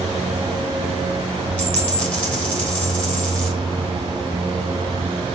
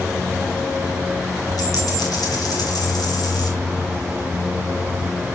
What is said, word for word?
(no speech)